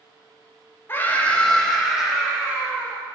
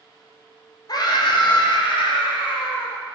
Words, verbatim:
(no speech)